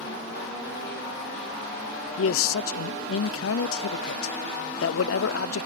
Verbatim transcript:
He is such an incarnate hypocrite that whatever object